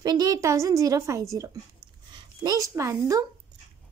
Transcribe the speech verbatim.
twenty-eight thousand fifty. Next ಬಂದು